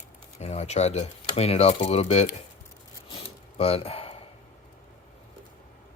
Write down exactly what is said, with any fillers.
You know, I tried to clean it up a little bit, but